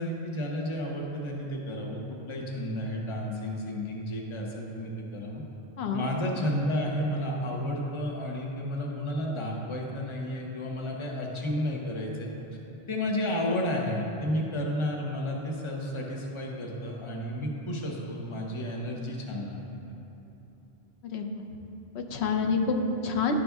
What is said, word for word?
तर की ज्याला जे आवडतं त्यांनी ते करावं. कुठलाही छंद आहे डान्सिंग, सिंगिंग जे काही असेल तुम्ही ते करावं. हां. माझा छंद आहे, मला आवडतं आणि ते मला कुणाला दाखवायचं नाहीये किंवा मला काही अचीव्ह नाही करायचंय. ते माझी आवड आहे. ते मी करणार. मला ते सेल्फ सॅटिस्फाय करतं आणि मी खुश असतो. माझी एनर्जी छान राहते. अरे वाह! खूपच छान आणि खूप छान